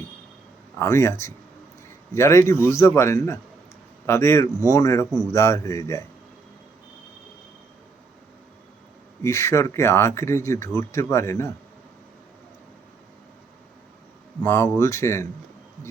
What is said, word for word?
আমি আছি। যারা এটি বুঝতে পারেন না, তাদের মন এরকম উদার হয়ে যায়। ঈশ্বরকে আঁকড়ে যে ধরতে পারে না, মা বলছেন